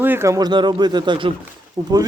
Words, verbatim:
Велика, можна робити так, щоб у повітрі